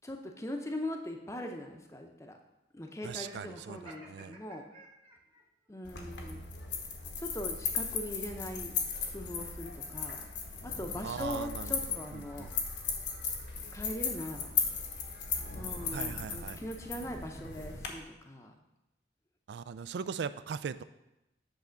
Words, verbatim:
ちょっと気の散るものっていっぱいあるじゃないですか、言ったら、まあ、携帯でもそうなんですけども、う、ね、うんちょっと視覚に入れない工夫をするとか、あと場所をちょっとあの変えれるなら、うんはいはいはい、気の散らない場所でするとか。ああ、それこそやっぱカフェと